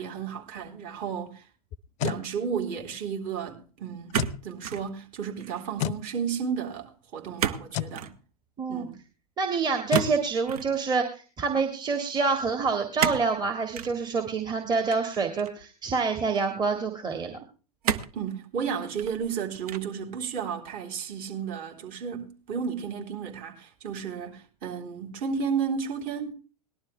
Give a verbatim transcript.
也很好看，然后养植物也是一个嗯，怎么说，就是比较放松身心的活动吧，我觉得。嗯，那你养这些植物，就是它们就需要很好的照料吗？还是就是说平常浇浇水，就晒一下阳光就可以了？嗯，我养的这些绿色植物就是不需要太细心的，就是不用你天天盯着它，就是嗯，春天跟秋天